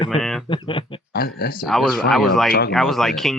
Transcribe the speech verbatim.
man. I, that's, I was, I was like, I was like King